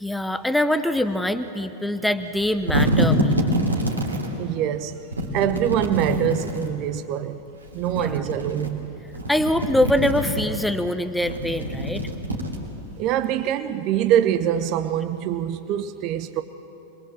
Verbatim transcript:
Yeah, and I want to remind people that they matter. Yes, everyone matters in this world. No one is alone. I hope no one ever feels alone in their pain, right? Yeah, we can be the reason someone choose to stay strong.